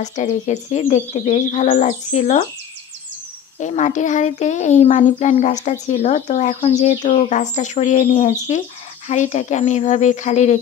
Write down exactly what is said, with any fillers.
গাছটা রেখেছি, দেখতে বেশ ভালো লাগছিল। এই মাটির হাঁড়িতে এই মানি প্ল্যান্ট গাছটা ছিল, তো এখন যেহেতু গাছটা সরিয়ে নিয়েছি, হাঁড়িটাকে আমি এভাবে খালি রেখে